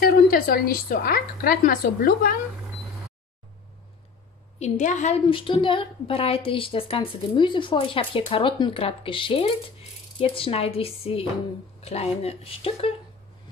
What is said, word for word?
runter soll nicht so arg, gerade mal so blubbern. In der halben Stunde bereite ich das ganze Gemüse vor. Ich habe hier Karotten gerade geschält. Jetzt schneide ich sie in kleine Stücke.